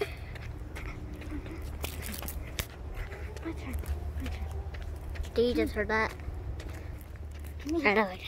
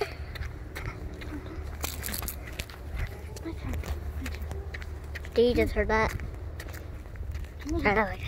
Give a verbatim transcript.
My turn. My turn. Steve just heard that. I know.